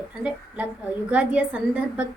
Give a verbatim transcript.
ಅಂದರೆ ಲಗ್ ಯುಗಾದಿಯ ಸಂದರ್ಭ